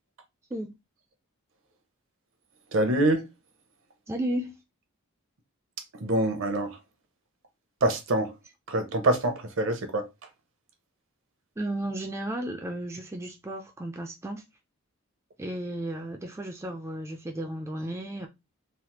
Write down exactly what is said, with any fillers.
Hmm. Salut. Salut. Bon, alors, passe-temps. Pré- Ton passe-temps préféré, c'est quoi? Euh, en général, euh, je fais du sport comme passe-temps et euh, des fois je sors, euh, je fais des randonnées.